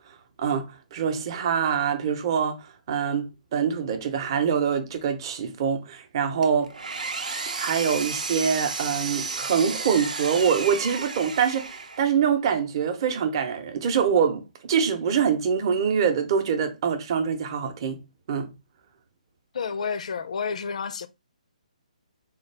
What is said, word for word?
嗯，比如说嘻哈啊，比如说，嗯，本土的这个韩流的这个曲风，然后还有一些，嗯，很混合，我我其实不懂，但是但是那种感觉非常感染人，就是我即使不是很精通音乐的，都觉得，哦，这张专辑好好听，嗯。对，我也是，我也是非常喜